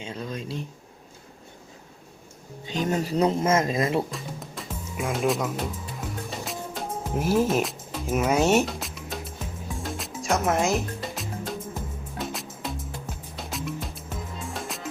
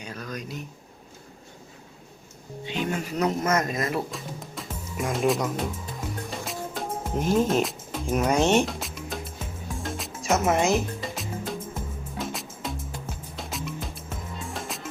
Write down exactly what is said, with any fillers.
เลยนี่พี่มันนุ่มมากเลยนะลูกลองดูลองดูนี่เห็นไหมชอบไหม